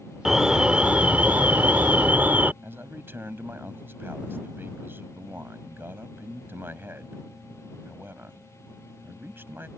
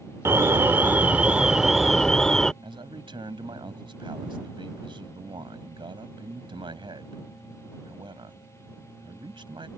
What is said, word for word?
As I returned to my uncle's palace, the vapors of the wine got up into my head. However, I reached my